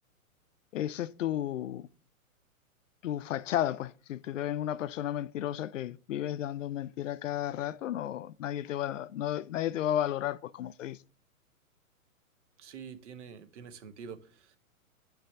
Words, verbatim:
Ese es tu, tu fachada, pues. Si tú te ves una persona mentirosa que vives dando mentira cada rato, no, nadie te va, no, nadie te va a valorar, pues, como se dice. Sí, tiene, tiene sentido.